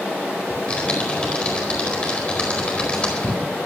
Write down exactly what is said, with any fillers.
(no speech)